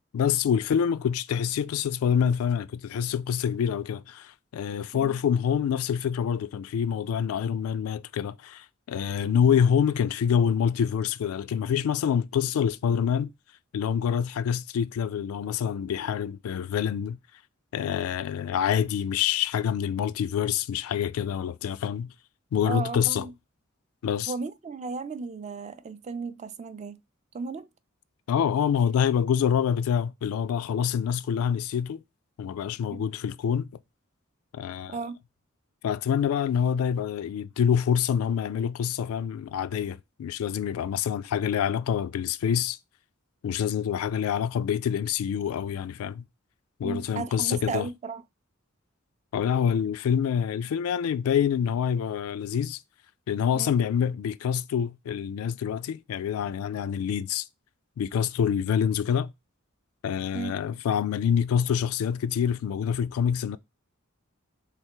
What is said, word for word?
بس والفيلم ما كنتش تحسيه قصة سبايدر مان، فاهم يعني، كنت تحسه قصة كبيرة أو كده. فار فروم هوم نفس الفكرة برضو، كان في موضوع إن ايرون مان مات وكده. نو واي هوم كان في جو المالتي فيرس كده، لكن ما فيش مثلا قصة لسبايدر مان اللي هو مجرد حاجة ستريت ليفل، اللي هو مثلا بيحارب فيلن عادي، مش حاجة من المالتي فيرس، مش حاجة كده ولا بتاع، فاهم، اه مجرد اه قصة فاهم. هو بس. مين اللي هيعمل ال- الفيلم بتاع السنة الجاية؟ توم هولاند؟ اه اه ما هو ده هيبقى الجزء الرابع بتاعه، اللي هو بقى خلاص الناس كلها نسيته وما بقاش موجود في الكون. اه. آه فأتمنى بقى إن هو ده يبقى يديله فرصة إن هم يعملوا قصة، فاهم، عادية، مش لازم يبقى مثلا حاجة ليها علاقة بالسبيس، ومش لازم تبقى حاجة ليها علاقة ببقية الام سي يو أوي يعني، فاهم، مجرد، مم. فاهم، انا قصة اتحمست قوي كده. بصراحة. أو لا، هو الفيلم الفيلم يعني باين إن هو هيبقى لذيذ، لأن هو أصلا مم. بيعمل بيكاستوا الناس دلوقتي، يعني بعيد عن يعني عن الليدز، بيكاستوا الفيلنز وكده. مم. آه فعمالين يكاستوا شخصيات كتير في موجودة في الكوميكس.